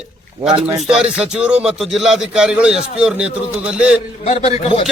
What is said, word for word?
ಉಸ್ತುವಾರಿ ಸಚಿವರು ಮತ್ತು ಜಿಲ್ಲಾಧಿಕಾರಿಗಳು ಎಸ್ಪಿ ಅವರ ನೇತೃತ್ವದಲ್ಲಿ ಮುಖ್ಯ